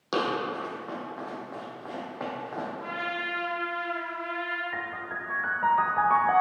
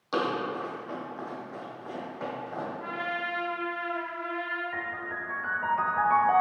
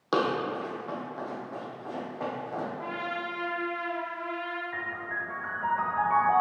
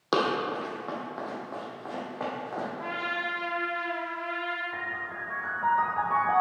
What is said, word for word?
(no speech)